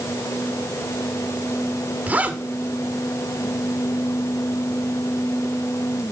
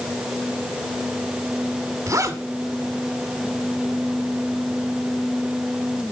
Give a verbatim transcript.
(no speech)